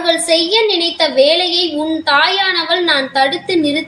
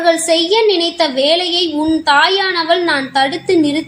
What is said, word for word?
அவர்கள் செய்ய நினைத்த வேலையை உன் தாயானவள் நான் தடுத்து நிறுத்தி